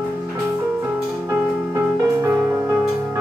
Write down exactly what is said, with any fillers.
(no speech)